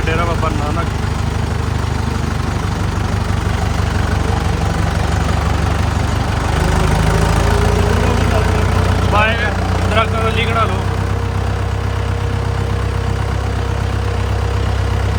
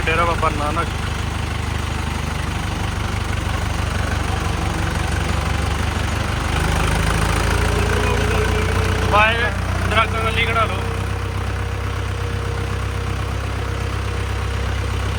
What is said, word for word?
Dera Baba Nanak bye ਦਰਖਤ ਵੱਲੀ ਖੜਾ ਲਓ।